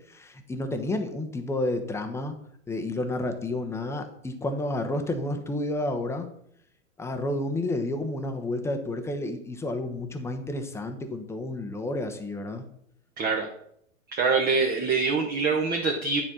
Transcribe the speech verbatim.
y no tenía ningún tipo de trama, de hilo narrativo, nada. Y cuando agarró este nuevo estudio de ahora, agarró Doom y le dio como una vuelta de tuerca y le hizo algo mucho más interesante con todo un lore así, ¿verdad? Claro, claro, le, le dio un hilo argumentativo